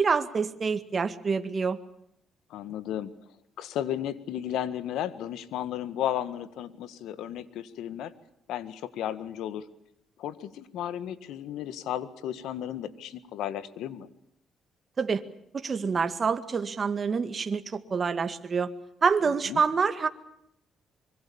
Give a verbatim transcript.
biraz desteğe ihtiyaç duyabiliyor. Anladım. Kısa ve net bilgilendirmeler, danışmanların bu alanları tanıtması ve örnek gösterimler bence çok yardımcı olur. Portatif mahremiyet çözümleri sağlık çalışanların da işini kolaylaştırır mı? Tabii bu çözümler sağlık çalışanlarının işini çok kolaylaştırıyor. Hem Hı hı. danışmanlar hem